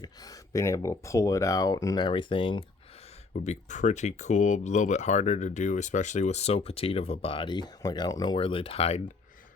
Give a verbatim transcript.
being able to pull it out and everything would be pretty cool. A little bit harder to do, especially with so petite of a body. Like, I don't know where they'd hide